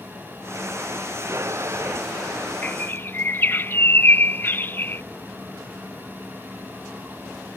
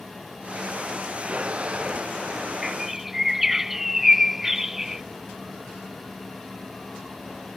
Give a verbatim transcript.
(no speech)